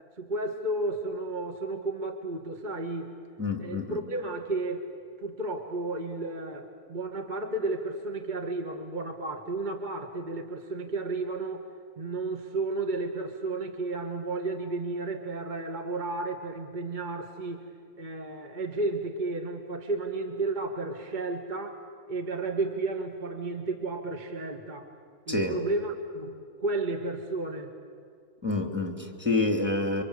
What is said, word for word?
su questo sono, sono combattuto, sai, mm, eh, il mm. problema è che purtroppo il, buona parte delle persone che arrivano, buona parte, una parte delle persone che arrivano non sono delle persone che hanno voglia di venire per lavorare, per impegnarsi, eh, è gente che non faceva niente là per scelta e verrebbe qui a non far niente qua per scelta. Il sì. problema sono quelle persone. Mm, mm. Sì, eh...